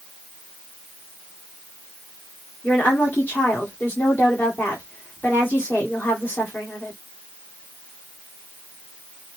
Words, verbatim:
You're an unlucky child, there's no doubt about that, but as you say, you'll have the suffering of it.